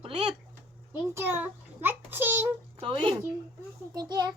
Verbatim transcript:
Kulit. Thank you. Matching. Going. Thank you.